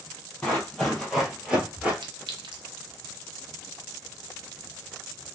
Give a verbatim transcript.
(no speech)